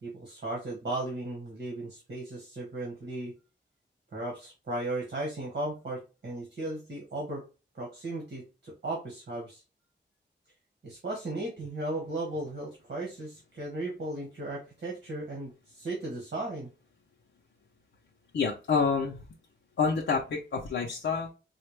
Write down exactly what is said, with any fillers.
People started valuing living spaces differently, perhaps prioritizing comfort and utility over proximity to office hubs. It's fascinating how a global health crisis can ripple into architecture and city design. Yeah. Um, on the topic of lifestyle.